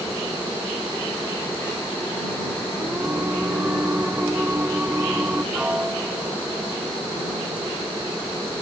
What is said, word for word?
(no speech)